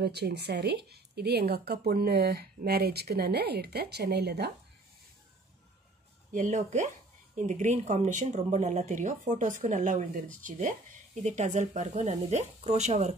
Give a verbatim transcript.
வச்ச இந்த saree இது எங்க அக்கா பொண்ணு மேரேஜ்க்கு நான் எடுத்த சென்னையில தான் yellowக்கு இந்த green combination ரொம்ப நல்லா தெரியும் photos க்கு நல்லா விழுந்துருச்சு இது இது டசல் பாருங்க நான் இது crochet work